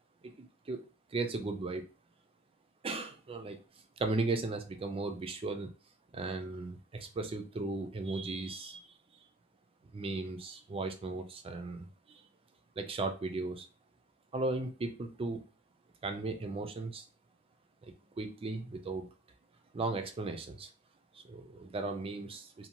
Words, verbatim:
it, it cu- creates a good vibe. You know, like communication has become more visual and expressive through emojis, memes, voice notes, and like short videos, allowing people to convey emotions like quickly without long explanations. So there are memes which